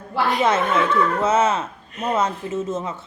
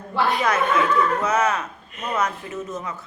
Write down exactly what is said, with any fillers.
ผู้ใหญ่หมายถึงว่าเมื่อวานไปดูดวงกับ